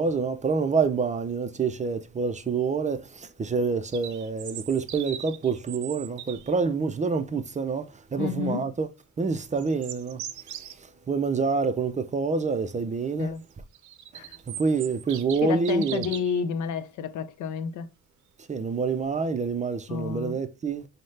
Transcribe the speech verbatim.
No? Però non vai in bagno, no? Ti esce tipo dal sudore, ti esce se, con le speglie del corpo il sudore, no? Però il sudore non puzza, no? È profumato, quindi si sta bene, no? Vuoi mangiare qualunque cosa e stai bene, Eh, e poi, poi Sì, voli, l'assenza e- di, di malessere praticamente. sì, non muori mai, gli animali sono Oh. benedetti.